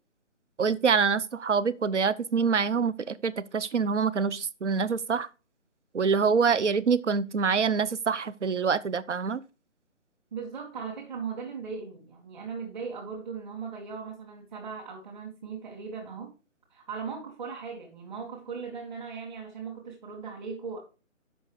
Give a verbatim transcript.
قلتي على ناس صحابك وضيعتي سنين معاهم وفي الاخر تكتشفي ان هما ما كانوش الناس الصح، واللي هو يا ريتني كنت معايا الناس الصح في الوقت ده، فاهمه؟ بالظبط، على فكرة ما هو ده اللي مضايقني، يعني انا متضايقة برضو ان هما ضيعوا مثلا سبع او ثمان سنين تقريبا اهو على موقف ولا حاجة. يعني الموقف كل ده ان انا يعني علشان ما كنتش برد عليكوا،